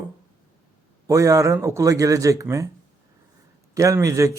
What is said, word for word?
O yarın okula gelecek mi? Gelmeyecek.